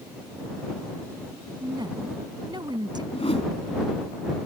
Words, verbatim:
No, no indeed.